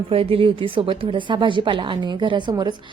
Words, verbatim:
फळे दिली होती, सोबत थोडासा भाजीपाला आणि घरासमोरच